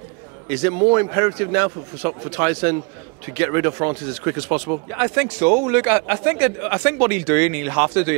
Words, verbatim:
Is it more imperative now for, for, for Tyson to get rid of Francis as quick as possible? Yeah, I think so. Look, I, I think it, I think what he'll do, and he'll have to do